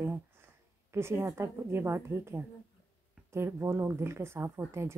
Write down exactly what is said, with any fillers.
हैं। किसी हद तक ये बात ठीक है कि वो लोग दिल के साफ़ होते हैं जो